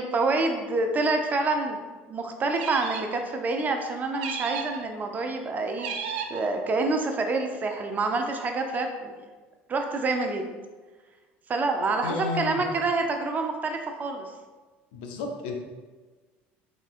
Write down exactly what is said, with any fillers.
الفوايد طلعت فعلا مختلفة عن اللي كانت في بالي، علشان انا مش عايزة ان الموضوع يبقى ايه كأنه سفرية للساحل، ما عملتش حاجة، طلعت رحت زي ما جيت. فلا، على حسب كلامك كده هي تجربة مختلفة خالص. بالظبط.